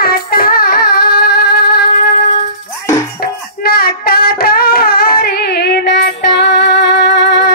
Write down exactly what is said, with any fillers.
नाटा